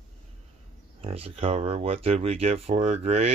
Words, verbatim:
There's the cover. What did we get for a grade?